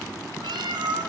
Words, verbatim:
(no speech)